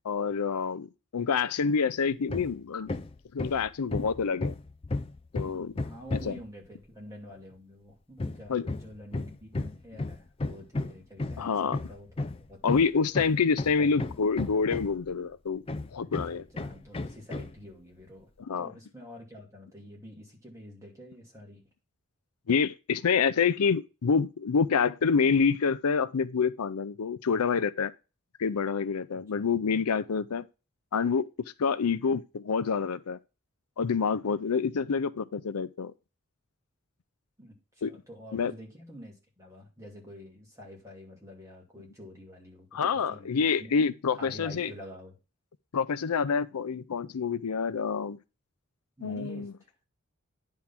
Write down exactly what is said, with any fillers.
और अ, उनका एक्शन भी ऐसा है कि नहीं, अ, उनका एक्शन बहुत अलग है, हाँ तो वो ऐसा वही है। होंगे फिर, लंदन वाले होंगे वो, उनका और जो लंदन की है वो थी, क्या कहते हैं हाँ, एक्सेंट था, वो थोड़ा बहुत अभी उस टाइम के जिस टाइम ये लोग घोड़े घोड़े में घूमते थे तो बहुत पुराने हैं। अच्छा, तो इसी साइड की होगी फिर वो। तो हाँ, इसमें और क्या होता है, मतलब ये भी इसी के बेस्ड है क्या ये सारी? ये इसमें ऐसा है कि वो वो कैरेक्टर मेन लीड करता है अपने पूरे खानदान को, छोटा भाई रहता है, उसका एक बड़ा भाई भी रहता है, बट अच्छा। वो मेन कैरेक्टर रहता है। एंड वो उसका ईगो बहुत ज्यादा रहता है और दिमाग बहुत, it's just like a professor type का। तो अच्छा, तो और मैं, कुछ देखी है तुमने इसके अलावा, जैसे कोई साईफाई मतलब, या कोई चोरी वाली हो, कुछ ऐसी हाँ, ये जिसमें ये प्रोफेसर हाईलाइट से जो लगा हो? प्रोफेसर से आता है, कौ, कौन सी मूवी थी यार, मनी हेस्ट।